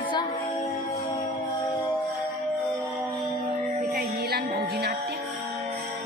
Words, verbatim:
छ एकाइ मिलन भौजी नाट्य